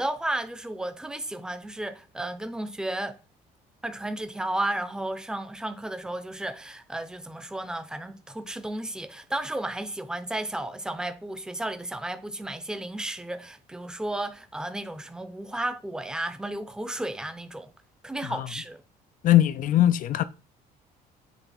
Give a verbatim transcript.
的话，就是我特别喜欢，就是呃跟同学。呃，传纸条啊，然后上上课的时候就是，呃，就怎么说呢，反正偷吃东西。当时我们还喜欢在小小卖部，学校里的小卖部去买一些零食，比如说呃那种什么无花果呀，什么流口水呀那种，特别好啊，吃。那你零用钱他